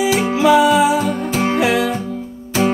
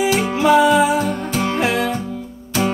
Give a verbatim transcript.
my